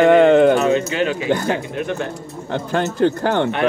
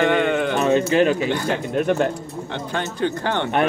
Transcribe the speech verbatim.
Uh, oh, it's good? Okay, second. There's a bet. I'm trying to count. I